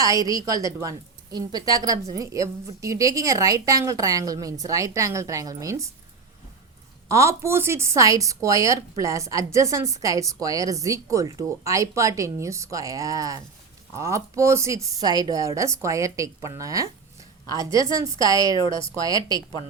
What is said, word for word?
I recall that one. In Pythagoras, you taking a right angle triangle means, right angle triangle means, opposite side square plus adjacent side square is equal to hypotenuse square. Opposite side oda square take panna, adjacent side oda square take panna.